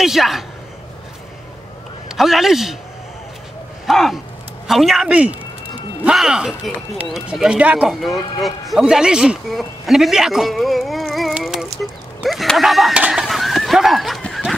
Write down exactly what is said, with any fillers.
Isha. Hauzalishi. Ha. Haunyambi. Ha. Sajida yako. Hauzalishi. Ani bibi yako. Toka hapa. Toka.